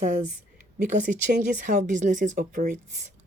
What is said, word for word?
investors because it changes how businesses operate.